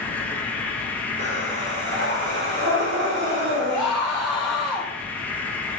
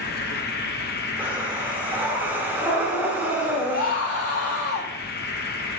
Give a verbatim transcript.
(no speech)